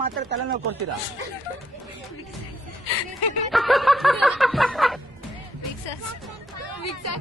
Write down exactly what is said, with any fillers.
ಮಾತ್ರ ತಲೆನೋವು ಕೊಡ್ತೀರಾ?